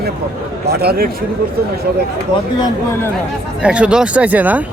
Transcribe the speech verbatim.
একশো দশ চাইছে না?